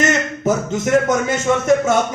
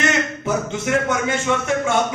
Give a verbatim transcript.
दुसरे परमेश्वर से प्रार्थना